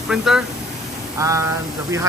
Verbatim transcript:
printer, and we